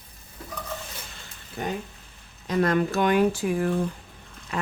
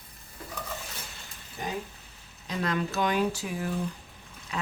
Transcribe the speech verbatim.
Okay, and I'm going to